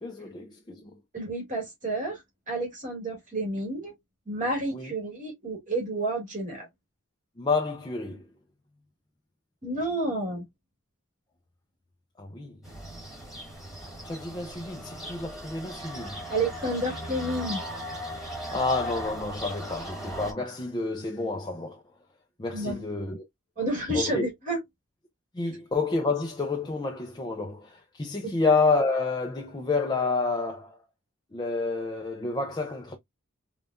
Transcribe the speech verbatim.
Désolée, excuse-moi. Louis Pasteur, Alexander Fleming, Marie Oui. Curie ou Edward Jenner? Marie Curie. Non. Ah oui. Tu as dit l'insuline, c'est qui il a trouvé l'insuline? Alexander Fleming. Ah non, non, non, je savais pas, je sais pas. Merci de. C'est bon à savoir. Merci Non. de. Oh non, je Ok. savais pas. Qui- Ok, vas-y, je te retourne la question alors. Qui c'est qui a euh, découvert la, le, le vaccin contre